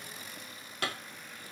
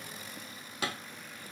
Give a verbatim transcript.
(no speech)